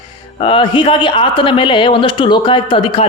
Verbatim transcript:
ಹೀಗಾಗಿ ಆತನ ಮೇಲೆ ಒಂದಷ್ಟು ಲೋಕಾಯುಕ್ತ ಅಧಿಕಾರಿ